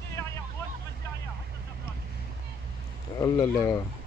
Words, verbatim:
Oh là là.